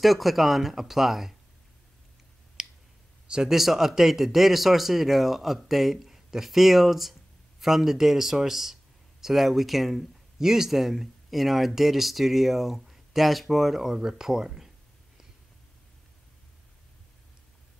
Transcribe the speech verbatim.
still click on apply. So this will update the data sources, it'll update the fields from the data source so that we can use them in our Data Studio dashboard or report.